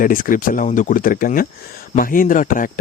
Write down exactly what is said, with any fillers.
டிஸ்கிரிப்ஷன்ல வந்து கொடுத்துருக்கேங்க. மஹேந்திரா டிராக்டர்